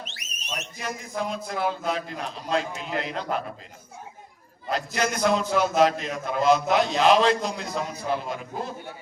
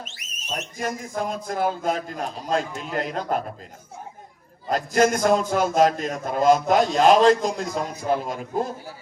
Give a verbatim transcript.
పద్దెనిమిది సంవత్సరాలు దాటిన అమ్మాయి పెళ్లి అయినా కాకపోయినా పద్దెనిమిది సంవత్సరాలు దాటిన తర్వాత యాభై తొమ్మిది సంవత్సరాల వరకు